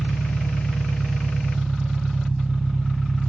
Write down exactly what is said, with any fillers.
(no speech)